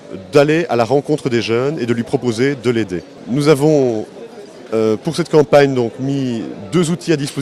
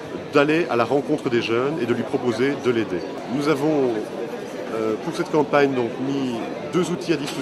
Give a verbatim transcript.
d'aller à la rencontre des jeunes et de lui proposer de l'aider. Nous avons euh, pour cette campagne donc mis deux outils à disposition.